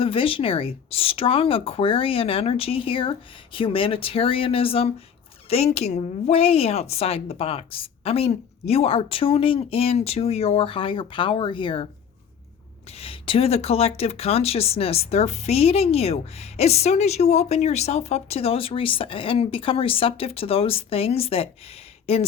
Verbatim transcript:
the visionary, strong Aquarian energy here, humanitarianism, thinking way outside the box. I mean, you are tuning into your higher power here, to the collective consciousness. They're feeding you. As soon as you open yourself up to those rece- and become receptive to those things that